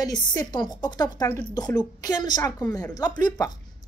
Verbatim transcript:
لي سبتمبر اكتوبر تعاودوا تدخلوا كامل شعركم مهرود لا بلوبار.